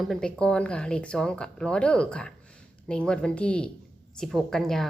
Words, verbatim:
เป็นไปก้อนค่ะเลขสองกับล้อเด้อค่ะในงวดวันที่สิบหกกันยา